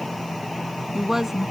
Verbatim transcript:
It wasn't.